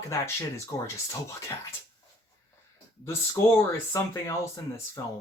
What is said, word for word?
that shit is gorgeous to look at. The score is something else in this film.